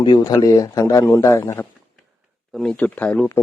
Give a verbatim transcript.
วิวทะเลทางด้านนู้นได้นะครับก็มีจุดถ่ายรูป